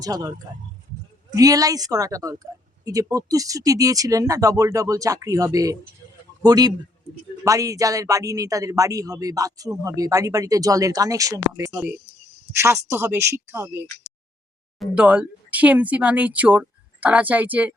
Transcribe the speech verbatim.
বোঝা দরকার, রিয়েলাইজ করাটা দরকার। এই যে প্রতিশ্রুতি দিয়েছিলেন না, ডবল ডবল চাকরি হবে, গরিব বাড়ি যাদের বাড়ি নেই তাদের বাড়ি হবে, বাথরুম হবে, বাড়ি বাড়িতে জলের কানেকশন হবে, হবে স্বাস্থ্য হবে, শিক্ষা হবে। দল টিএমসি মানেই চোর, তারা চাইছে